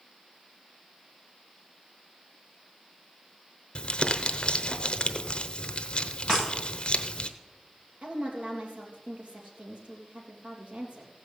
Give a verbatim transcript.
I will not allow myself to think of such things till we have your father's answer.